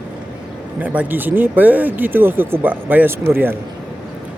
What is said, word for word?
Nak bagi sini, pergi terus ke Kubak, bayar sepuluh rial.